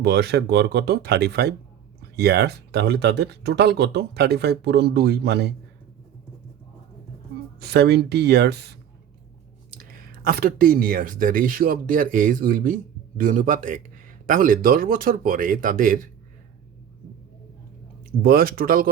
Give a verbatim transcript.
বয়সের গড় কত থার্টি ফাইভ ইয়ার্স, তাহলে তাদের টোটাল কত থার্টি ফাইভ পূরণ দুই মানে seventy years. After ten years the ratio of their age will be দুই অনুপাত এক। তাহলে দশ বছর পরে তাদের বয়স টোটাল